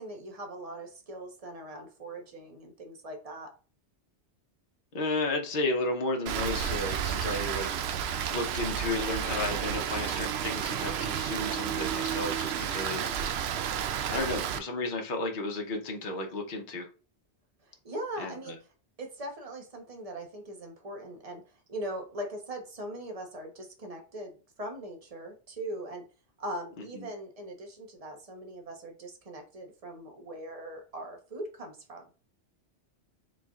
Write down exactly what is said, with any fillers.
that you have a lot of skills then around foraging and things like that. Uh, I'd say a little more than most skills since I like looked into and learned how to identify certain things and what to use and things. So I just very, I don't know. For some reason, I felt like it was a good thing to like look into. Yeah, I And uh, mean, it's definitely something that I think is important. And, you know, like I said, so many of us are disconnected from nature too. And um, mhm. even in addition to that, so many of us are disconnected from where our food comes from.